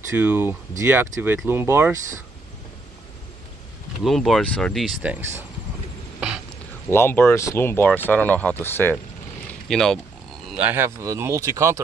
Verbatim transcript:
To deactivate loom bars, loom bars are these things. Lumbars, loom bars, I don't know how to say it. You know, I have multi-counter